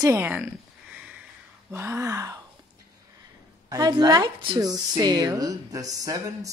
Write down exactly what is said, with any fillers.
ten. Wow. I'd, I'd like, like to sail the seven